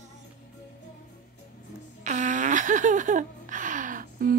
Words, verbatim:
À